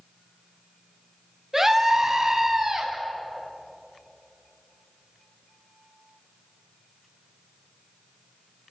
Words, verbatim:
(no speech)